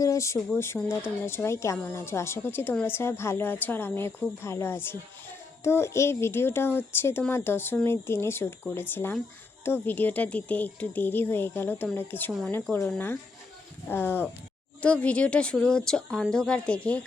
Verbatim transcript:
শুভ সন্ধ্যা। তোমরা সবাই কেমন আছো? আশা করছি তোমরা সবাই ভালো আছো আর আমি খুব ভালো আছি। তো এই ভিডিওটা হচ্ছে তোমার দশমীর দিনে শ্যুট করেছিলাম, তো ভিডিওটা দিতে একটু দেরি হয়ে গেল, তোমরা কিছু মনে করো না। তো ভিডিওটা শুরু হচ্ছে অন্ধকার থেকে,